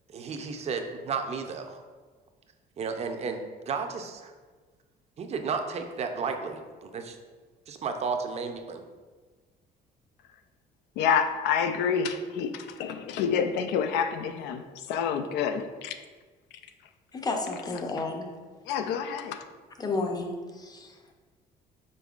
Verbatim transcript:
He, he said, not me though. You know, and, and God just, he did not take that lightly. That's just my thoughts and maybe. Yeah, I agree. He he didn't think it would happen to him. So good. I've got something to add. Yeah, go ahead. Good morning.